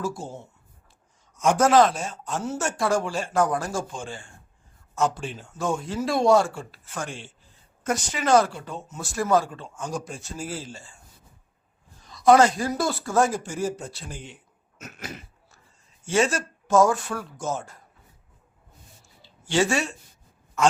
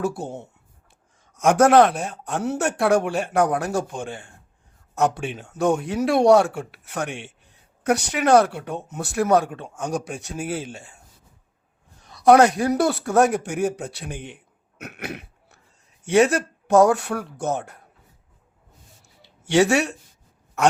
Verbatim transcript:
கொடுக்கும். அதனால் அந்த கடவுளை நான் வணங்க போகிறேன் அப்படின்னு. இதோ ஹிந்துவாக இருக்கட்டும், சாரி கிறிஸ்டினாக இருக்கட்டும், முஸ்லீமாக இருக்கட்டும், அங்கே பிரச்சனையே இல்லை. ஆனால் ஹிந்துஸ்க்கு தான் இங்கே பெரிய பிரச்சனையே. எது பவர்ஃபுல் காட், எது